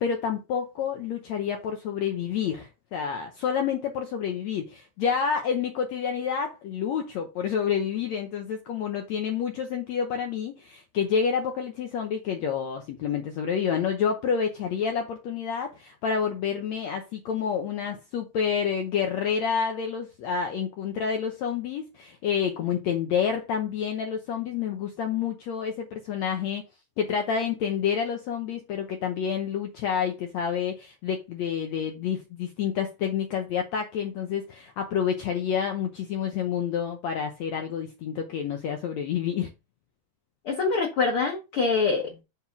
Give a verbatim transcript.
pero tampoco lucharía por sobrevivir. O sea, solamente por sobrevivir. Ya en mi cotidianidad lucho por sobrevivir, entonces como no tiene mucho sentido para mí que llegue el apocalipsis zombie, que yo simplemente sobreviva, ¿no? Yo aprovecharía la oportunidad para volverme así como una super guerrera de los, uh, en contra de los zombies, eh, como entender también a los zombies. Me gusta mucho ese personaje que trata de entender a los zombies, pero que también lucha y que sabe de, de, de dis, distintas técnicas de ataque. Entonces aprovecharía muchísimo ese mundo para hacer algo distinto que no sea sobrevivir. Eso me recuerda que